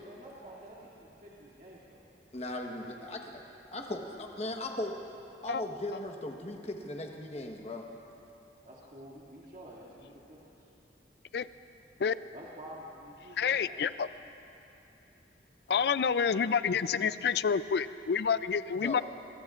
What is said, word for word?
Now, I, I hope, man, I hope, I hope Jalen Hurts throw three picks in the next three games, bro. That's cool. We try. Hey, yeah. All I know is we about to get to these picks real quick. We about to get, we about